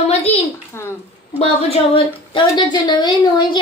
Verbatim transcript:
Madin. Baba Jawad. Tahu dah Januari no